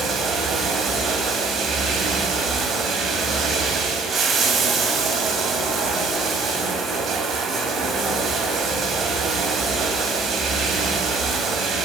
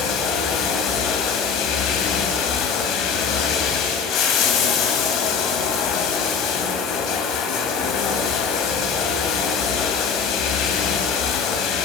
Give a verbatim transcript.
(no speech)